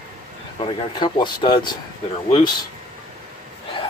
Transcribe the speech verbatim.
But I got a couple of studs that are loose.